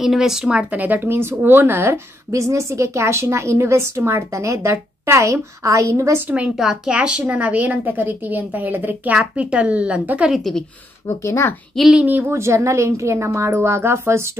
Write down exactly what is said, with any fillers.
Invest ಮಾಡ್ತಾನೆ, that means owner ಬಿಸ್ನೆಸ್ಗೆ cash ನ invest ಮಾಡ್ತಾನೆ, ದಟ್ ಟೈಮ್ ಆ ಇನ್ವೆಸ್ಟ್ಮೆಂಟ್ ಆ ಕ್ಯಾಶ್ ನ ನಾವೇನಂತ ಕರಿತೀವಿ ಅಂತ ಹೇಳಿದ್ರೆ ಕ್ಯಾಪಿಟಲ್ ಅಂತ ಕರಿತೀವಿ. ಓಕೆನಾ. ಇಲ್ಲಿ ನೀವು ಜರ್ನಲ್ ಎಂಟ್ರಿಯನ್ನ ಮಾಡುವಾಗ ಫಸ್ಟ್